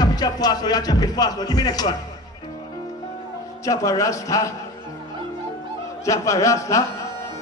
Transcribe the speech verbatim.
Chop chop fast, so you chop it fast. But give me next one. Chop a rasta. Chop a rasta.